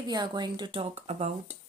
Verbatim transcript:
We are going to talk about